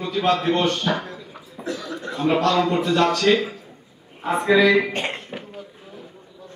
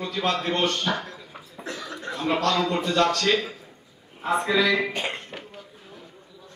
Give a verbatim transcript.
প্রতিবাদ দিবস আমরা পালন করতে যাচ্ছি। আজকের এই